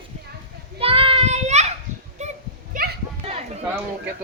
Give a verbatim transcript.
Kamu